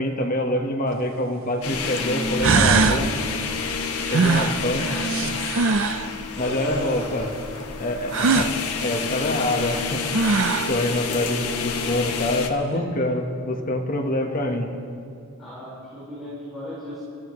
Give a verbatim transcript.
Também eu lembro de uma vez que eu quase me perdi, eu falei mas era louca, é, é, eu tava errado, correndo atrás do corpo, cara, eu tava buscando, buscando problema pra mim.